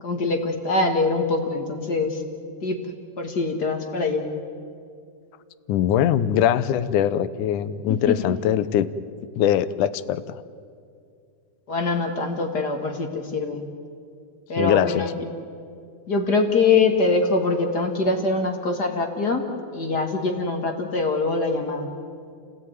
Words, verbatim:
como que le cuesta leer un poco, entonces, tip por si te vas para allá. Bueno, gracias, de verdad que interesante el tip de la experta. Bueno, no tanto, pero por si te sirve. Pero bueno, Gracias. yo creo que te dejo porque tengo que ir a hacer unas cosas rápido y ya si quieres en un rato te devuelvo la llamada.